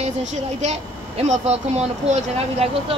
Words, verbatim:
and shit like that. That motherfucker come on the porch and I be like, what's up?